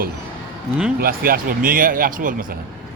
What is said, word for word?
Plastik yaxshi bo'l. Menga yaxshi bo'l masalan.